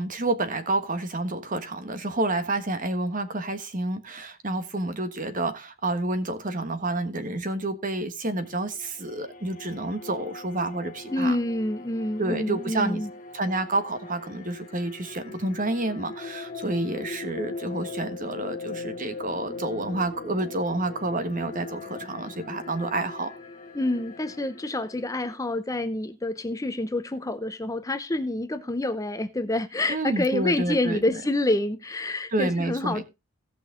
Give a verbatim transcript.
其实我本来高考是想走特长的，是后来发现，哎，文化课还行，然后父母就觉得，啊，如果你走特长的话，那你的人生就被限得比较死，你就只能走书法或者琵琶。嗯嗯对，就嗯不像你嗯。参加高考的话，可能就是可以去选不同专业嘛，所以也是最后选择了就是这个走文化课呃，不是走文化课吧，就没有再走特长了，所以把它当作爱好。嗯，但是至少这个爱好在你的情绪寻求出口的时候，它是你一个朋友哎，对不对？它嗯，可以对对慰藉你的对对。心灵，也对，是很好没错没